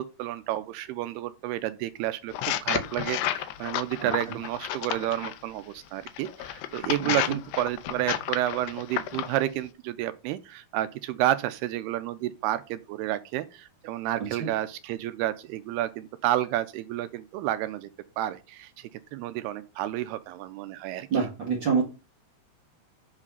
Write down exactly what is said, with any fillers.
উত্তোলনটা অবশ্যই বন্ধ করতে হবে। এটা দেখলে আসলে খুব খারাপ লাগে। মানে নদীটারে একদম নষ্ট করে দেওয়ার মতন অবস্থা আরকি। তো এগুলা কিন্তু করা যেতে পারে। এরপরে আবার নদীর দুধারে কিন্তু যদি আপনি আ কিছু গাছ আছে যেগুলা নদীর পাড়কে ধরে রাখে। যেমন নারকেল আচ্ছা। গাছ, খেজুর গাছ এগুলা কিন্তু তাল গাছ এগুলা কিন্তু লাগানো যেতে পারে। সেক্ষেত্রে নদীর অনেক ভালোই হবে আমার মনে হয় আরকি। বাহ! আপনি চমৎ